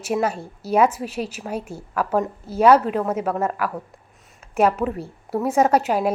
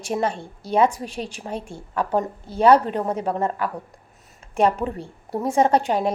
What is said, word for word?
नाही याच विषयीची माहिती आपण या व्हिडिओमध्ये बघणार आहोत. त्यापूर्वी तुम्ही जर का चॅनल